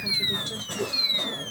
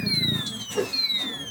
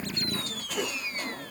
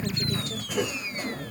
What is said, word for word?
contributor.